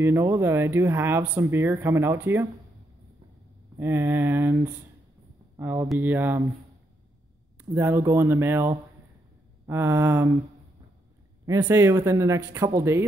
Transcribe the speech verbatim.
You know that I do have some beer coming out to you, and I'll be um, that'll go in the mail. Um, I'm gonna say within the next couple days.